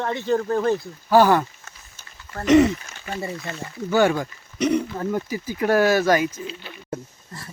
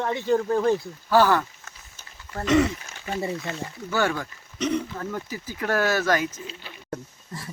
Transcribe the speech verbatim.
अडीचशे रुपये व्हायचं. हा हा पंधरा पंधरा दिवसाला. बर बर. आणि मग ते तिकडं जायचे.